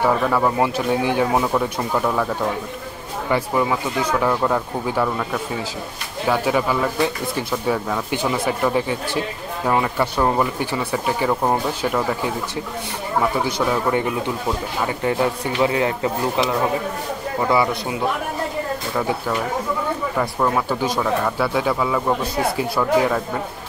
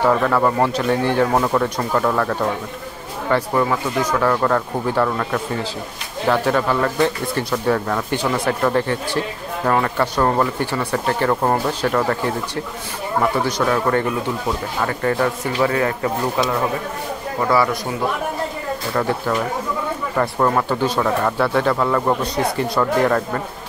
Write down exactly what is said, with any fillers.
পারবেন, আবার মন চলে নিজের মনে করে ঝুমকাটাও লাগাতে পারবেন। প্রাইস পড়বে মাত্র দুইশো টাকা করে, আর খুবই দারুণ একটা ফিনিশিং। যার যেটা ভালো লাগবে স্ক্রিনশট দিয়ে রাখবেন। আর পিছনের সাইডটাও দেখেছি, যেমন অনেক কাস্টমার বলে পিছনের সাইডটা কীরকম হবে সেটাও দেখিয়ে দিচ্ছি। মাত্র দুশো টাকা করে এগুলো দুল পড়বে। আরেকটা এটা সিলভারের একটা ব্লু কালার হবে, ওটাও আরও সুন্দর, এটাও দেখতে হবে। প্রাইস পড়বে মাত্র দুশো টাকা। আর যার যেটা ভালো লাগবে অবশ্যই স্ক্রিনশট দিয়ে রাখবেন।